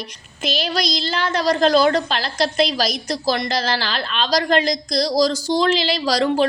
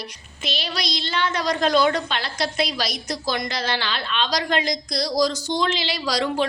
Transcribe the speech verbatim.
தேவையில்லாதவர்களோடு பழக்கத்தை வைத்து கொண்டதனால் அவர்களுக்கு ஒரு சூழ்நிலை வரும்பொழுது